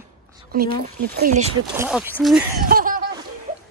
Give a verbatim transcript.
Mais, mais pourquoi il lèche le cou? Oh putain.